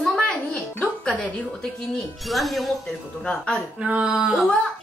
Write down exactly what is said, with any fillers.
その前にどっかで理法的に不安に思ってることがある。あー。おわ